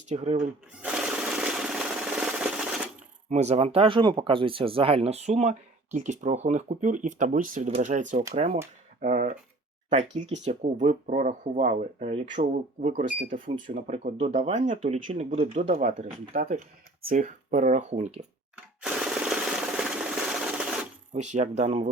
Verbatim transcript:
двісті гривень. Ми завантажуємо, показується загальна сума, кількість правоохоронних купюр, і в табличці відображається окремо е, та кількість, яку ви прорахували. Е, якщо ви використаєте функцію, наприклад, додавання, то лічильник буде додавати результати цих перерахунків. Ось як в даному випадку.